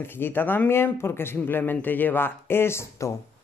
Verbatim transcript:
Sencillita también, porque simplemente lleva esto